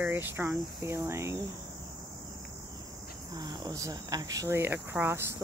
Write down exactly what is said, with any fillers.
Very strong feeling. Uh, it was uh, actually across the